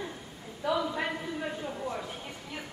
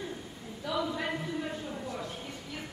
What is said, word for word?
Don't vent too much your voice.